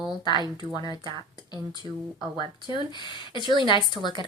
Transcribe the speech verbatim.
that you do want to adapt into a webtoon, it's really nice to look at